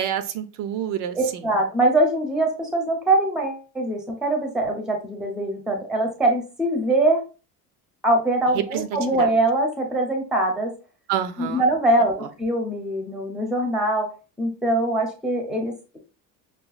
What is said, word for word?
É a cintura, sim. Exato, mas hoje em dia as pessoas não querem mais isso, não querem obse objeto de desejo tanto, elas querem se ver ao ver alguém como Representatividade. elas representadas numa Aham, novela, no concordo. filme, no no jornal, então acho que eles